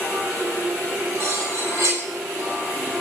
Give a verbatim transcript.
(no speech)